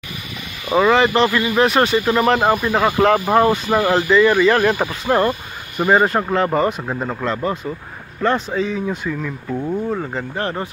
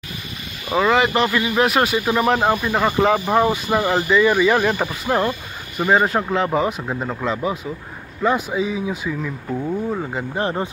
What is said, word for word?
Alright mga Philinvestors, ito naman ang pinaka clubhouse ng Aldea Real. Yan, tapos na oh. So meron siyang clubhouse, ang ganda ng clubhouse oh. Plus ayun yung swimming pool, ang ganda no.